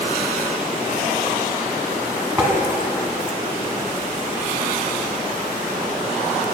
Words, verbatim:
(no speech)